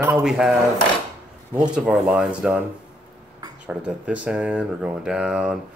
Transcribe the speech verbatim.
Now we have most of our lines done. Started at this end, we're going down.